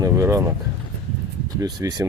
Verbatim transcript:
Новий ранок, плюс вісім